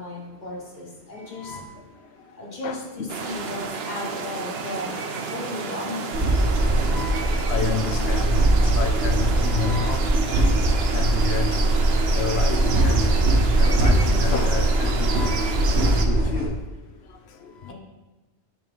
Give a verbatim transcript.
Courses. I just, I just to see what's out there. I understand. I can and yet the life here, the life that you feel.